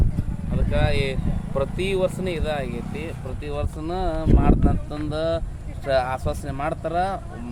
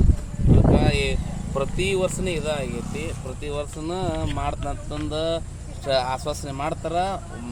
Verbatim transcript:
ಅದಕ್ಕೆ ಪ್ರತಿ ವರ್ಷನೇ ಇದಾಗೈತಿ. ಪ್ರತಿ ವರ್ಷನೂ ಮಾಡ್ತಂತಂದು ಆಶ್ವಾಸನೆ ಮಾಡ್ತಾರೆ.